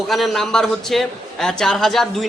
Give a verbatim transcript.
দোকানের নাম্বার হচ্ছে চার হাজার দুই